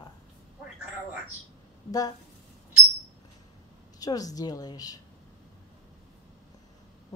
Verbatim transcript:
Ой, кровать. Да. Что ж сделаешь?